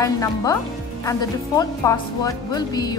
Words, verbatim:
number and the default password will be